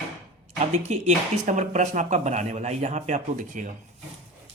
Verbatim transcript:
अब देखिए इकतीस नंबर प्रश्न आपका बनाने वाला है। यहाँ पे आपको देखिएगा